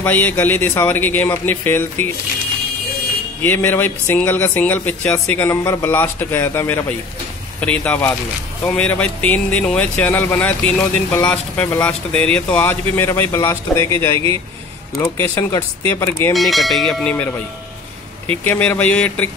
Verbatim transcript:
भाई ये गली दिसावर की गेम अपनी फेल थी। ये मेरा भाई सिंगल का सिंगल पिचासी का नंबर ब्लास्ट गया था मेरा भाई फरीदाबाद में। तो मेरे भाई तीन दिन हुए चैनल बनाए, तीनों दिन ब्लास्ट पे ब्लास्ट दे रही है। तो आज भी मेरा भाई ब्लास्ट दे के जाएगी। लोकेशन कटती है पर गेम नहीं कटेगी अपनी मेरे भाई। ठीक है मेरे भाई, ये ट्रिक